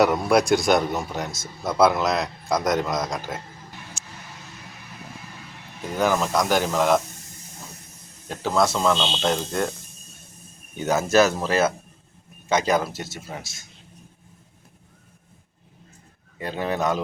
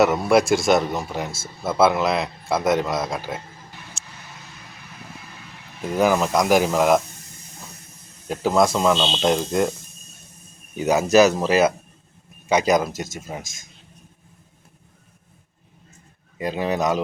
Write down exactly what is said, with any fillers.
ரொம்ப சிறுசாக இருக்கும் ஃப்ரெண்ட்ஸ். நான் பாருங்களேன், காந்தாரி மிளகா காட்டுறேன். இதுதான் நம்ம காந்தாரி மிளகா. எட்டு மாதமாக நம்மகிட்ட இருக்குது. இது அஞ்சாவது முறையாக காய்க்க ஆரம்பிச்சிருச்சு ஃப்ரெண்ட்ஸ். ஏற்கனவே நாலு